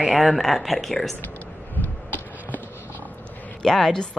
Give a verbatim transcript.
I am at Pet Cares. Yeah, I just